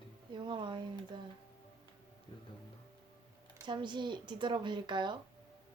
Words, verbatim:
용암 아닙니다. 여기 없나? 잠시 뒤돌아보실까요?